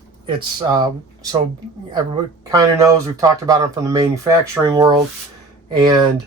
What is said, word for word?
it's uh, so everybody kind of knows, we've talked about them from the manufacturing world, and